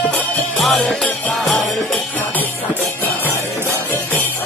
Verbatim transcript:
Hare Krishna, Hare Krishna, Krishna Krishna, Hare Hare.